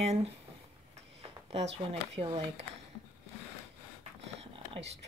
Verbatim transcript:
And that's when I feel like I